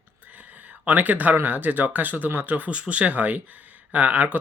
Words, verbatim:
অনেকের ধারণা যে যক্ষ্মা শুধুমাত্র ফুসফুসে হয় আর